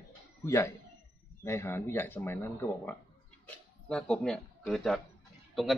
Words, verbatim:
ผู้ใหญ่ในหารผู้ใหญ่สมัยนั้นก็บอกว่าหน้ากบเนี่ยเกิดจากตรงกัน